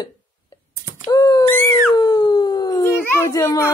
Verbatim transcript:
Oo, kocaman.